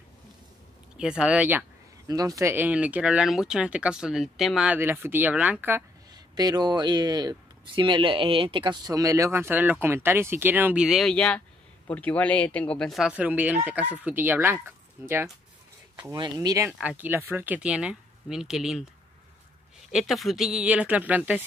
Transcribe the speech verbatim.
Y esa de allá. Entonces eh, no quiero hablar mucho en este caso del tema de la frutilla blanca, pero eh, si me, eh, en este caso me lo dejan saber en los comentarios si quieren un video ya, porque igual eh, tengo pensado hacer un video en este caso frutilla blanca, ya. Como ven, miren aquí la flor que tiene, miren qué linda. Esta frutilla yo las planté